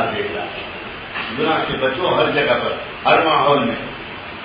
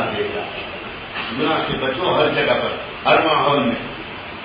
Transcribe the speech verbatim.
देखा। गुनाह के बच्चों हर जगह पर, हर माहौल में